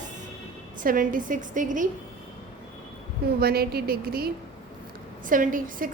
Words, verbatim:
seventy-six degree, one eighty degree, seventy-six